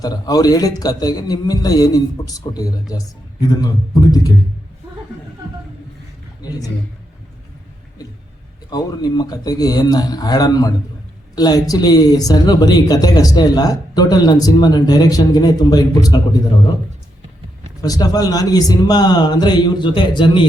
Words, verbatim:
ತರ ಅವ್ರು ಹೇಳಿದ ಕತೆಗೆ ನಿಮ್ಮಿಂದ ಏನು ಇನ್ಪುಟ್ಸ್ ಕೊಟ್ಟಿದ್ದೀರಾ ಜಾಸ್ತಿ? ಇದನ್ನು ಪುನೀತಿ ಕೇಳಿ. ಅವರು ನಿಮ್ಮ ಕತೆಗೆ ಏನು ಆ್ಯಡ್ ಆನ್ ಮಾಡಿದ್ರು? ಅಲ್ಲ, ಆ್ಯಕ್ಚುಲಿ ಸರ್ ಬರೀ ಕತೆಗೆ ಅಷ್ಟೇ ಇಲ್ಲ, ಟೋಟಲ್ ನನ್ನ ಸಿನಿಮಾ ನನ್ನ ಡೈರೆಕ್ಷನ್ಗೆ ತುಂಬ ಇನ್ಪುಟ್ಸ್ಗಳು ಕೊಟ್ಟಿದ್ದಾರೆ ಅವರು. ಫಸ್ಟ್ ಆಫ್ ಆಲ್ ನನಗೆ ಈ ಸಿನಿಮಾ ಅಂದರೆ ಇವ್ರ ಜೊತೆ ಜರ್ನಿ